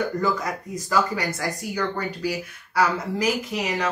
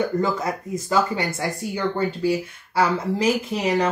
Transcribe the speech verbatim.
look at these documents, I see you're going to be um, making